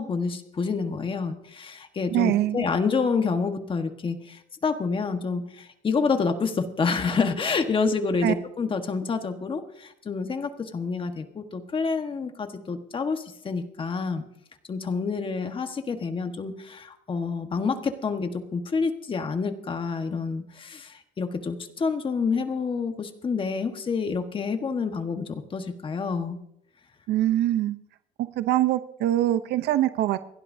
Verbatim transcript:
보느시 보시는 거예요. 이게 좀 네. 제일 안 좋은 경우부터 이렇게 쓰다 보면 좀 '이거보다 더 나쁠 수 없다.' 이런 식으로 이제 네. 쪼끔 더 점차적으로 좀 생각도 정리가 되고 또 플랜까지 또 짜 볼 수 있으니까 좀 정리를 하시게 되면 좀 어 '막막했던 게 쪼끔 풀리지 않을까.' 이런 이렇게 좀 추천 좀 해 보고 싶은데 혹시 이렇게 해 보는 방법은 좀 어떠실까요? 음. 어 그 방법도 괜찮을 것 같아요.